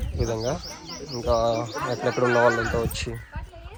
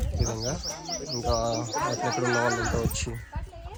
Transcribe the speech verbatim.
ఈ విధంగా ఇంకా ఎక్కడెక్కడ ఉన్న వాళ్ళంతా వచ్చి